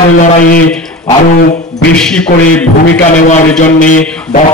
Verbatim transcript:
লড়াইয়ে আরো বেশি করে ভূমিকা নেওয়ার জন্য